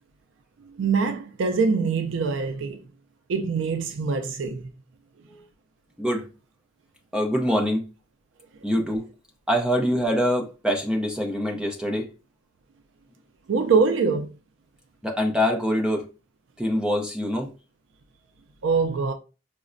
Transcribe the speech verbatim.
Math doesn't need loyalty, it needs mercy. Good. Uh, good morning, you two. I heard you had a passionate disagreement yesterday. Who told you? The entire corridor, thin walls, you know. Oh god.